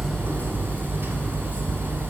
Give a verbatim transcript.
(no speech)